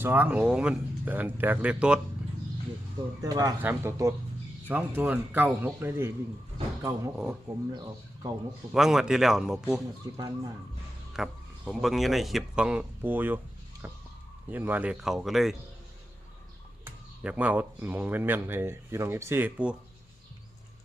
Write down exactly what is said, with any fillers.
สองโอ้มันแตกเลขตัวตัวแต่ว่าสามตัวตัวสองตัวเก้าหกเลยดิวิ่งเก้าหกผมเลยออกเก้าหกว่างวันที่แล้วหมอปูที่พันมาครับผมเบิ่งอยู่ในคลิปของปูอยู่ครับยินว่าเลขเขาก็เลยอยากมาเอามองแม่นๆให้พี่น้อง เอฟ ซี ปู